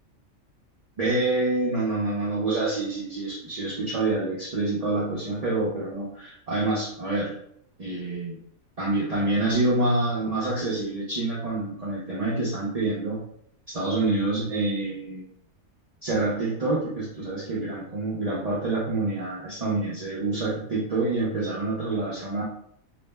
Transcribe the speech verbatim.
Ve, no, no, no, no, no, o sea, sí, sí, sí, escu- sí he escuchado de AliExpress y toda la cuestión, pero, pero no. Además, a ver, eh, también, también ha sido más, más accesible China con, con el tema de que están pidiendo Estados Unidos eh, cerrar TikTok, y pues tú sabes que gran, como, gran parte de la comunidad estadounidense usa TikTok y empezaron a trasladarse a una